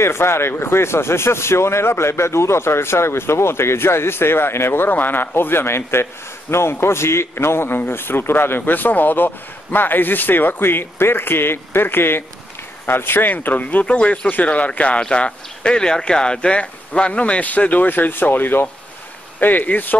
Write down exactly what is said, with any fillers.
Per fare questa cessazione la plebe ha dovuto attraversare questo ponte che già esisteva in epoca romana, ovviamente non così, non strutturato in questo modo, ma esisteva qui perché, perché al centro di tutto questo c'era l'arcata e le arcate vanno messe dove c'è il solido e il solido